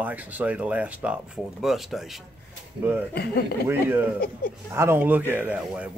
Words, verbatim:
likes to say the last stop before the bus station, but we, uh, I don't look at it that way.